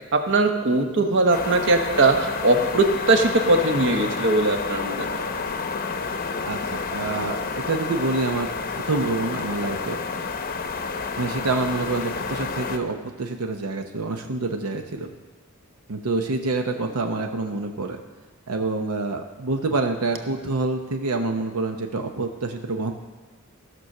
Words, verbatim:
আপনার কৌতূহল আপনাকে একটা অপ্রত্যাশিত পথে নিয়ে গেছিল বলে আপনার মনে হয়? আচ্ছা, আ এটা যদি বলি আমার প্রথম ভ্রমণ আমার লাইফে। মানে সেটা আমার মনে করেন যে প্রত্যাশার থেকে অপ্রত্যাশিত একটা জায়গা ছিল। অনেক সুন্দর একটা জায়গা ছিল। তো সেই জায়গাটার কথা আমার এখনো মনে পড়ে। এবং আ বলতে পারেন একটা কৌতূহল থেকে আমার মনে করেন যে একটা অপ্রত্যাশিত একটা গম